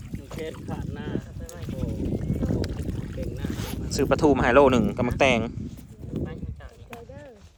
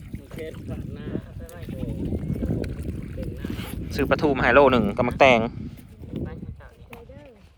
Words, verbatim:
เค็ดขาดหน้าซื้อปลาทูมาให้โลหนึ่งกับมักแตง